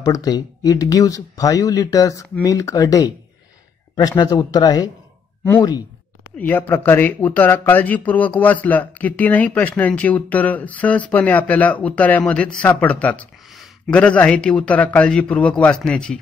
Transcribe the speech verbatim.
पडते. It gives five litres milk a day. प्रश्नाचं उत्तर आहे मोरी. या प्रकारे उतारा काळजीपूर्वक वाचला की तीनही प्रश्नांची उत्तरं सहजपणे आपल्याला उतार्यामध्येच सापडतात. गरज आहे ती उतारा काळजीपूर्वक वाचण्याची.